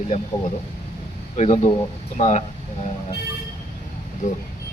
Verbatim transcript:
ಇಲ್ಲಿ ಹಮ್ಕೋಬೋದು. ಸೊ ಇದೊಂದು ಉತ್ತಮ ಒಂದು